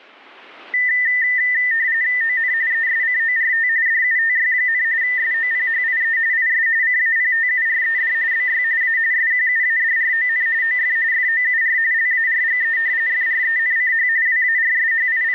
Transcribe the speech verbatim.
(no speech)